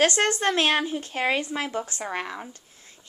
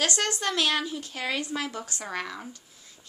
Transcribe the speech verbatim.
This is the man who carries my books around.